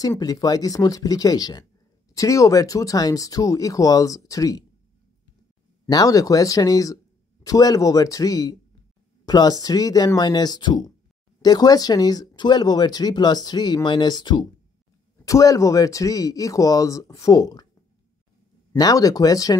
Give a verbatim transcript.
Simplify this multiplication. three over two times two equals three. Now the question is twelve over three plus three then minus two. The question is twelve over three plus three minus two. twelve over three equals four. Now the question